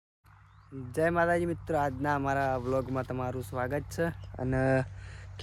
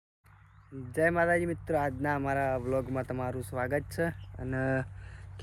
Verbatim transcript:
જય માતાજી મિત્રો, આજના અમારા વ્લોગમાં તમારું સ્વાગત છે. અને